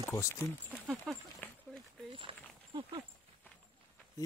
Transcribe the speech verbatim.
Костин.